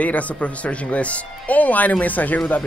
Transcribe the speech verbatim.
Eu sou o professor de inglês online, o mensageiro da